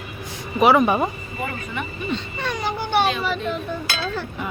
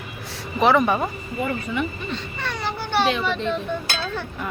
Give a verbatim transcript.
গরম বাবা, গরম শোনা।